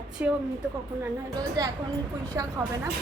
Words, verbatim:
সেও এমনি তো কখন রান্না হয়ে গেল যে এখন পুঁই শাক হবে না,